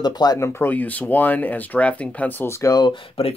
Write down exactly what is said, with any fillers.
the Platinum Pro Use one as drafting pencils go, but if